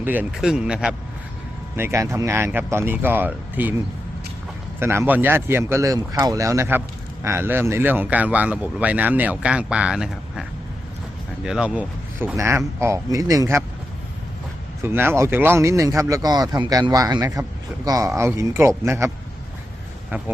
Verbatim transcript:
เดือนครึ่งนะครับในการทำงานครับตอนนี้ก็ทีมสนามบอลหญ้าเทียมก็เริ่มเข้าแล้วนะครับอ่าเริ่มในเรื่องของการวางระบบระบายน้ำแนวก้างปลานะครับอ่าเดี๋ยวเราสูบน้ำออกนิดนึงครับสูบน้ำออกจากร่องนิดนึงครับแล้วก็ทำการวางนะครับแล้วก็เอาหินกลบนะครับ